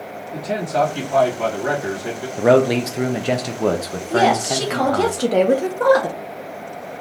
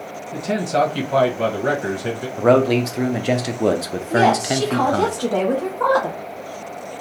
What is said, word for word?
The tents occupied by the wreckers had been... The road leads through majestic woods with ferns. Yes, she called yesterday with her father.